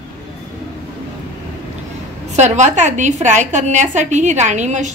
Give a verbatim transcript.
सर्वात आधी फ्राय करण्यासाठी ही राणी मशरूम